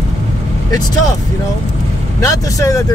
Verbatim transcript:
it's tough, you know. Not to say that